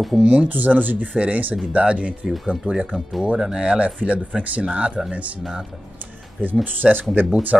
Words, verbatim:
Com muitos anos de diferença de idade entre o cantor e a cantora, né? Ela é filha do Frank Sinatra, Nancy Sinatra. Fez muito sucesso com The Boots